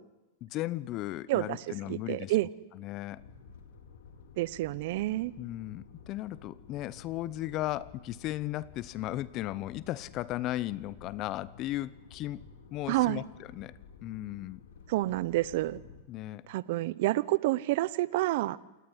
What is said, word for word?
全部手を出しやるっていうのはすぎて、無理でしょうええ。かね。ですよね。うん、ってなると、ね、掃除が犠牲になってしまうっていうのはもう致し方ないのかなっていう気もしまはい。すよね。うん。そうなんです。ね。多分やることを減らせば